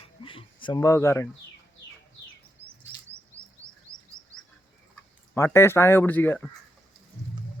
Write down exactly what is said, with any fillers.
संभव कारण மட்டையை ஸ்ட்ராங்காக பிடிச்சிக்க.